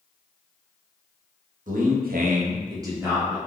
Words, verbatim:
Gleam came, it did not